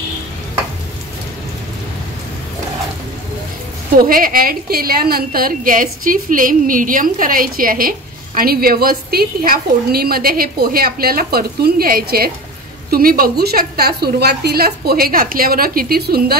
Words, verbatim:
पोहे add केल्यानंतर गॅसची flame medium करायची आहे आणि व्यवस्थित ह्या फोडणीमध्ये हे पोहे आपल्याला परतून घ्यायचे आहेत। तुम्ही बघू शकता सुरुवातीलाच पोहे घातल्यावर किती सुंदर